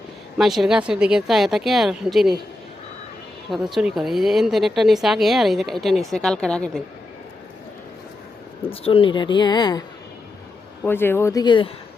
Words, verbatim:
মানুষের গাছের দিকে চায় থাকে আর জিনিস কত চুরি করে। এই যে এনতেন একটা নিচে আগে আর এই যে এটা নিচে কালকের আগের দিন চুন্নিটা নিয়ে ওই যে ওদিকে